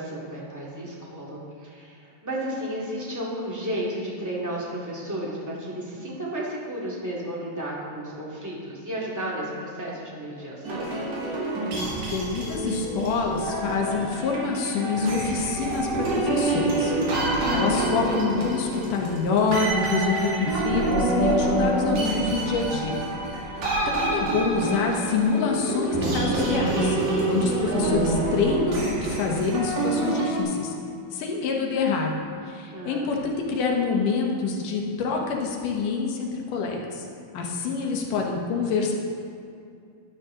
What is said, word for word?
metais em escola. Mas assim, existe algum jeito de treinar os professores para que eles se sintam mais seguros mesmo ao lidar com os conflitos e ajudar nesse processo de mediação? Muitas escolas fazem formações e oficinas para professores. Elas focam em como escutar melhor, em resolver conflitos e ajudar os alunos no dia a dia. Também é bom usar simulações de casos reais, onde os professores treinam de fazer em situações difíceis, sem medo de errar. É importante criar momentos de troca de experiência entre colegas. Assim eles podem conversar